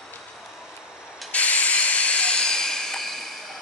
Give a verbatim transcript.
(no speech)